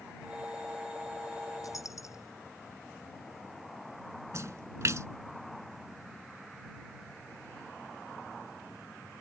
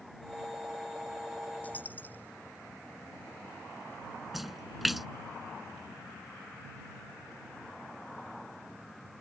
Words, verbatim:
(no speech)